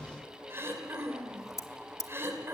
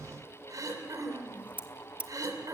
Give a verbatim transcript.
(no speech)